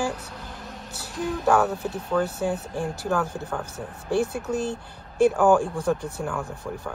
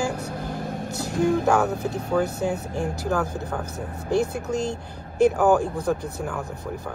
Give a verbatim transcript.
two dollars and fifty-four cents and two dollars and fifty-five cents. Basically, it all equals up to ten dollars and forty-five